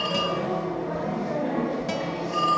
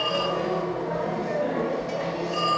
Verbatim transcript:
(no speech)